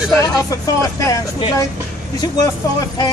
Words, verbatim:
Start off at five pounds, would they? Is it worth five pounds?